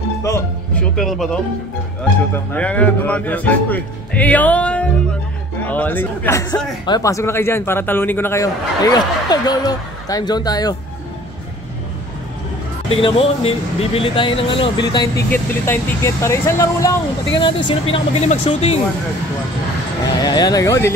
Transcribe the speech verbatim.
Ito, shooter na ba to? Ah, shooter na. Kaya nga dumami ang six ko eh. Ayun! Okay, pasok na kayo dyan para talunin ko na kayo. Ayun, go go. Time zone tayo. Tingnan mo, bibili tayo ng ano, bili tayong ticket, bili tayong ticket. Para isang laro lang. Tingnan natin sino pinakamagaling mag-shooting. Ayan, ayan, ayan.